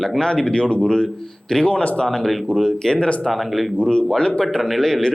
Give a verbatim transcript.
லக்னாதிபதியோடு குரு, திரிகோணஸ்தானங்களில் குரு, கேந்திரஸ்தானங்களில் குரு வலுப்பெற்ற நிலையில்